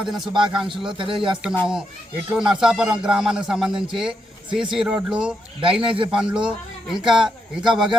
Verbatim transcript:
దిన శుభాకాంక్షలు తెలియజేస్తున్నాము. ఇట్లు నర్సాపురం గ్రామానికి సంబంధించి సీసీ రోడ్లు, డ్రైనేజీ పనులు, ఇంకా ఇంకా